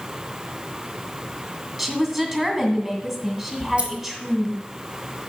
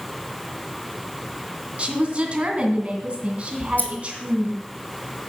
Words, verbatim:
She was determined to make us think she had a true